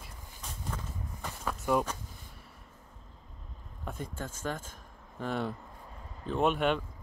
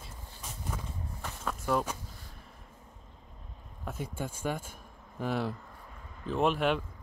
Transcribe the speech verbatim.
So I think that's that. Uh, you all have